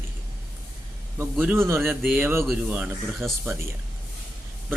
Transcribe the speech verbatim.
അപ്പോൾ ഗുരു എന്ന് പറഞ്ഞാൽ ദേവഗുരുവാണ്, ബൃഹസ്പതിയാണ്.